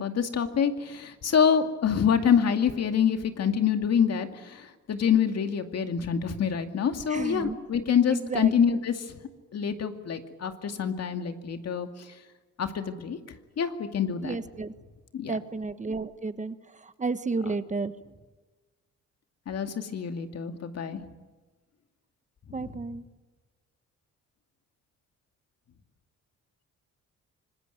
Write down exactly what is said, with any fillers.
for this topic. So, what I'm highly fearing, if we continue doing that, the jinn will really appear in front of me right now. So, yeah, we can just continue Exactly. this later, like after some time, like later after the break. Yeah, we can do that. Yes, yes. Yeah, Definitely. Okay, then I'll see you uh, later. I'll also see you later. Bye bye. Bye bye.